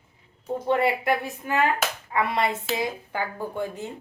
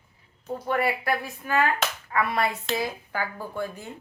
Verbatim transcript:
উপরে একটা বিছনা, আম্মা আইছে থাকবো কয়দিন।